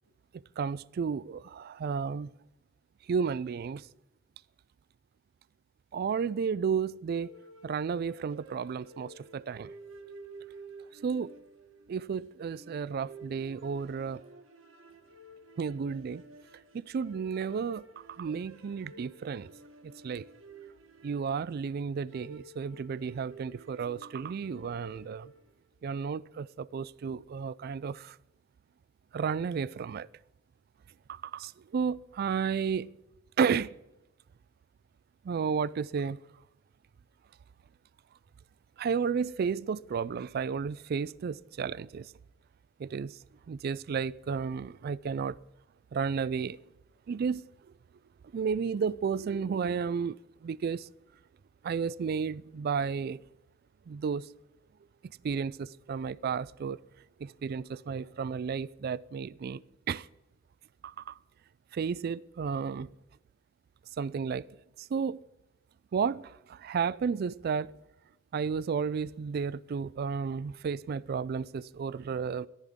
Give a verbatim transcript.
it comes to um, human beings, all they do is they run away from the problems most of the time. So if it is a rough day or uh, a good day, it should never make any difference. It's like you are living the day, so everybody have twenty-four hours to live, and uh, you are not uh, supposed to uh, kind of run away from it. So I uh, what to say, I always face those problems. I always face those challenges. It is just like um, I cannot run away. It is maybe the person who I am because I was made by those experiences from my past or experiences my from my life that made me face it, um, something like that. So what happens is that I was always there to um, face my problems is, or uh,